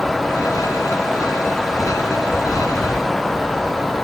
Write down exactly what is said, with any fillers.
(no speech)